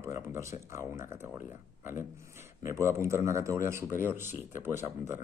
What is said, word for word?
poder apuntarse a una categoría, ¿vale? ¿Me puedo apuntar en una categoría superior? Sí, te puedes apuntar